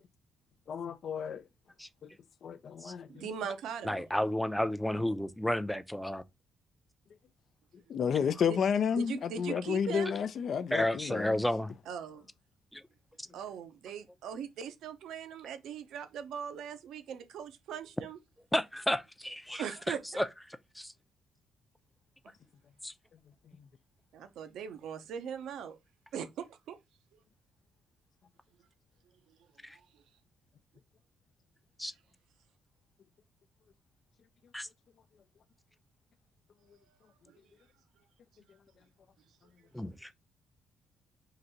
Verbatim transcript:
going for it. Fourth and one. D. Moncada. Like I was one, I was one who was running back for. Uh, no, hey, they still playing him? Did you after, did you keep him? Last year? I for Arizona. Oh, oh, they oh he they still playing him after he dropped the ball last week and the coach punched him. I thought they were going to sit him out.